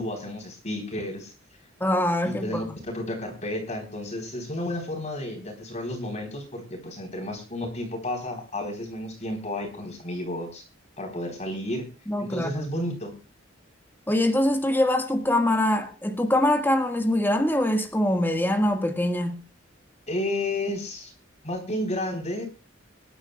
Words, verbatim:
hacemos stickers Ah, y qué tenemos padre. nuestra propia carpeta. Entonces es una buena forma de, de atesorar los momentos porque pues entre más uno tiempo pasa, a veces menos tiempo hay con los amigos para poder salir. No, Entonces es claro. bonito. Oye, entonces tú llevas tu cámara, eh, ¿tu cámara Canon es muy grande o es como mediana o pequeña? Es más bien grande,